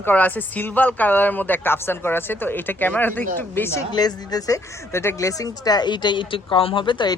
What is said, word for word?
করা আছে, সিলভার কালারের মধ্যে একটা আফসান করা আছে। তো এটা ক্যামেরাতে একটু বেশি গ্লেজ দিতেছে, তো এটা গ্লেসিংটা এইটা একটু কম হবে। তো